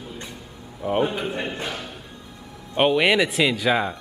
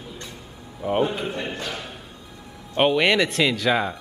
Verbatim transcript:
Oh, okay. Oh, and a tent job.